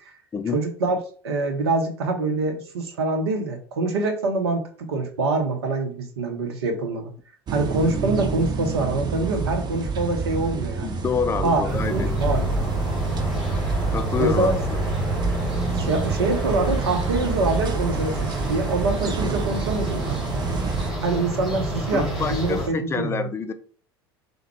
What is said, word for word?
Hı hı. Çocuklar, eee, birazcık daha böyle sus falan değil de konuşacaksan da mantıklı konuş, bağırma falan gibisinden böyle şey yapılmalı. Hani konuşmanın da konuşması var, anlatabiliyor muyum? Her konuşmada şey olmuyor yani. Doğru abi, Bağır, doğru. konuş, Aynen. bağır. Katılıyorum Mesela abi. şu şey, şey yapıyorlar, tahtaya yazıyorlar, konuşuyorsun diye. Ondan sonra kimse konuşamıyor. Hani insanlar susuyor. Sınıf başkanı Bunu seçerlerdi bir de.